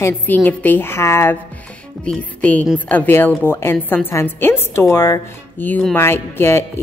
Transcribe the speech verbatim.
and seeing if they have these things available. And sometimes in store, you might get